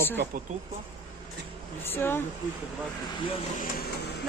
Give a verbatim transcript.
Кнопка потухла. Все.